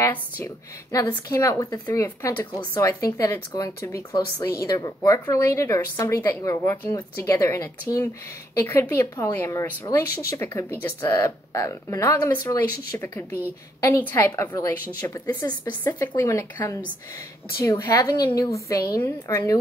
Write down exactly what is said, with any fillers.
has to. Now, this came out with the Three of Pentacles, so I think that it's going to be closely either work-related or somebody that you are working with together in a team. It could be a polyamorous relationship. It could be just a, a monogamous relationship. It could be any type of relationship. But this is specifically when it comes to having a new vein or a new